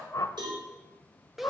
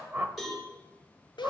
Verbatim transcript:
(no speech)